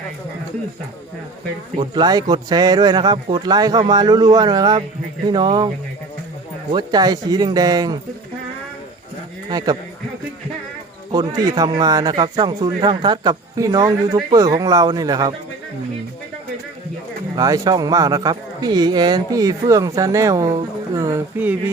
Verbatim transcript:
กดไลค์กดแชร์ด้วยนะครับกดไลค์เข้ามารัวๆหน่อยครับพี่น้องหัวใจสีแดงๆให้กับคนที่ทำงานนะครับสร้างทุนสร้างทัศน์กับพี่น้องยูทูบเบอร์ของเรานี่แหละครับหลายช่องมากนะครับพี่แอนพี่เฟื่องชาแนลพี่